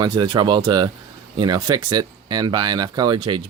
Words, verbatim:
went to the trouble to, you know, fix it and buy enough color change